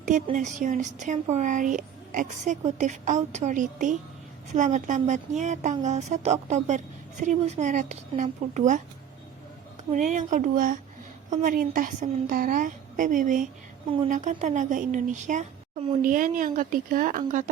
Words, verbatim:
United Nations Temporary Executive Authority selambat-lambatnya tanggal satu Oktober seribu sembilan ratus enam puluh dua. Kemudian yang kedua, pemerintah sementara P B B menggunakan tenaga Indonesia. Kemudian yang ketiga, Angkatan